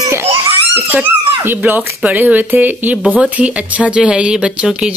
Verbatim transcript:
इसका ये ब्लॉक्स पड़े हुए थे। ये बहुत ही अच्छा जो है ये बच्चों की